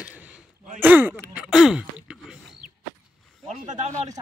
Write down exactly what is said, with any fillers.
अरू त जाउन अलि